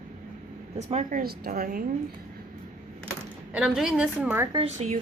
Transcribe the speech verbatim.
This marker is dying. And I'm doing this in markers so you